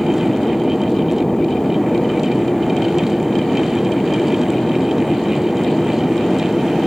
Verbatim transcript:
(no speech)